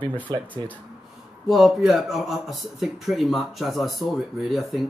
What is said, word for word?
been reflected? Well, yeah, I, I think pretty much as I saw it, really. I think